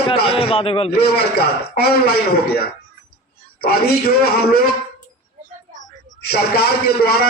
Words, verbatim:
Labour card online हो गया। तो अभी जो हम लोग सरकार के द्वारा